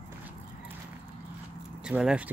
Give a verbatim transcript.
To my left